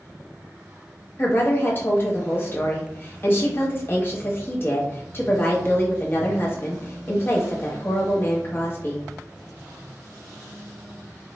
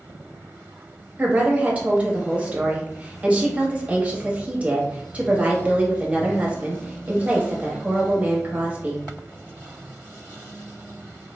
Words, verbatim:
Her brother had told her the whole story, and she felt as anxious as he did to provide Lily with another husband in place of that horrible man Crosby.